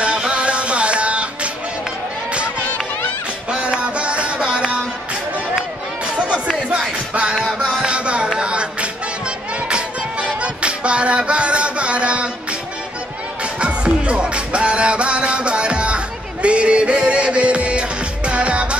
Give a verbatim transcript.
Para, para, para. Para, para, para. Assim, ó. Para, para, para. Bere, bere, bere. Para, para.